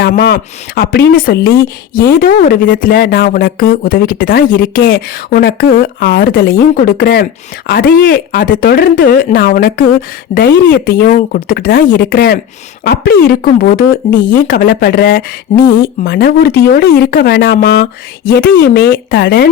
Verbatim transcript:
ஆமா அப்படின்னு சொல்லி ஏதோ ஒரு விதத்துல நான் உனக்கு உதவிக்கிட்டு தான் இருக்கேன், உனக்கு ஆறுதலையும் கொடுக்கறேன், அதையே அதை தொடர்ந்து நான் உனக்கு தைரியத்தையும் கொடுத்துக்கிட்டு தான் இருக்கிறேன். அப்படி இருக்கும்போது நீ ஏன் கவலைப்படுற? நீ மன உறுதியோடு இருக்க வேணாமா? எதையுமே தட